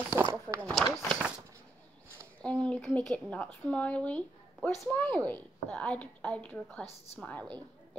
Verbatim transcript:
circle for the nose. And you can make it not smiley or smiley. But I'd, I'd request smiley.